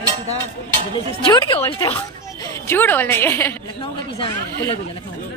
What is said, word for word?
झूठ क्यों बोलते हो? झूठ बोल रही है। लखनऊ का पिज्जा है, लखनऊ।